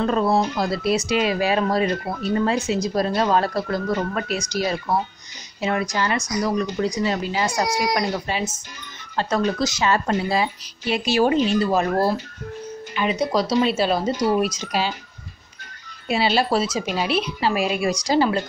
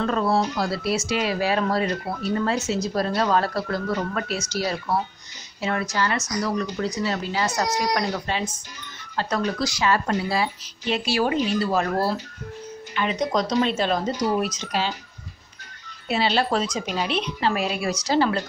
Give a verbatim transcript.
இருக்கும், அது டேஸ்ட்டே வேறு மாதிரி இருக்கும். இந்த மாதிரி செஞ்சு பாருங்கள், வாழைக்காய் குழம்பு ரொம்ப டேஸ்டியாக இருக்கும். என்னோடய சேனல்ஸ் வந்து உங்களுக்கு பிடிச்சிருந்து அப்படின்னா சப்ஸ்கிரைப் பண்ணுங்கள் ஃப்ரெண்ட்ஸ், மற்றவங்களுக்கு ஷேர் பண்ணுங்கள். இயற்கையோடு இணைந்து வாழ்வோம். அடுத்து கொத்தமல்லி தழை வந்து தூவி வச்சுருக்கேன். இது நல்லா கொதித்த பின்னாடி நம்ம இறக்கி வச்சுட்டா நம்மளுக்கு